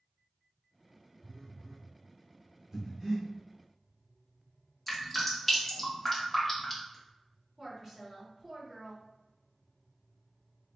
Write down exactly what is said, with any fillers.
Poor Priscilla. Poor girl.